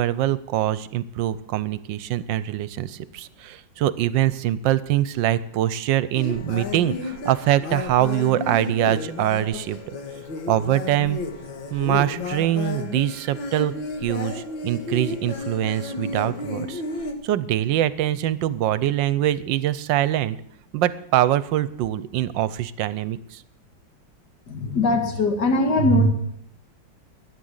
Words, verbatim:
verbal cause improve communication and relationships. So even simple things like posture in meeting affect how your ideas are received. Over time, mastering these subtle cues increase influence without words. So daily attention to body language is a silent but powerful tool in office dynamics. That's true. And I have not